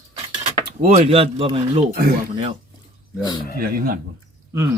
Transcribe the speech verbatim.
โอ้ยเดือดบ่แม่นโลกกลัวหมดแล้วเดือดเดือดอีกนั่นพุ่นอืม